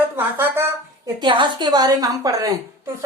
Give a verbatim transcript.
भाषा का इतिहास के बारे में हम पढ़ रहे हैं तो